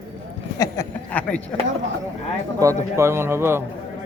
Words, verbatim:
কত কয় মন হবে?